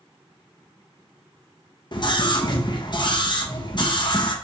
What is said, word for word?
(no speech)